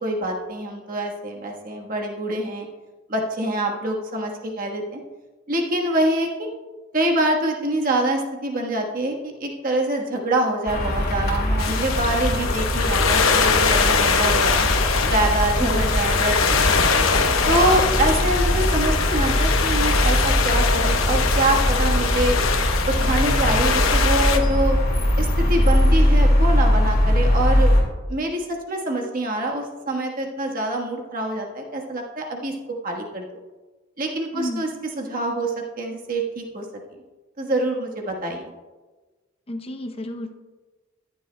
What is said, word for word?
कोई बात नहीं, हम तो ऐसे-वैसे हैं, बड़े बूढ़े हैं, बच्चे हैं, आप लोग समझ के कह देते हैं। लेकिन वही है कि कई बार तो इतनी ज़्यादा स्थिति बन जाती है कि एक तरह से झगड़ा हो जाए बहुत ज़्यादा। मुझे बाहर भी देख ही रहा है कि लड़ाई झगड़ा हो रहा है, ज़्यादा झगड़ रहे हैं लड़ तो ऐसे में मुझे समझ नहीं आता कि मैं ऐसा क्या करूँ और क्या कदम मुझे उठाने चाहिए जिससे वो जो स्थिति बनती है वो ना बना करे और मेरी सच में समझ नहीं आ रहा उस समय तो इतना ज़्यादा मूड खराब हो जाता है कि ऐसा लगता है अभी इसको खाली कर दो। लेकिन कुछ तो हुँ। इसके सुझाव हो सकते हैं जिससे ये ठीक हो सके। तो ज़रूर मुझे बताइए। जी, ज़रूर।